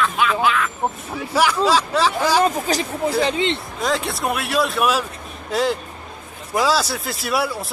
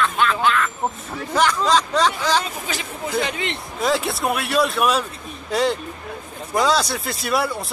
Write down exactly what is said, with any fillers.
Oh, putain, mais c'est fou. Oh, pourquoi j'ai proposé à lui? Eh, qu'est-ce qu'on rigole quand même. Eh, voilà, c'est le festival. On